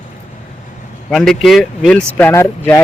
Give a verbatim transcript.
வண்டிக்கு wheel spanner, jack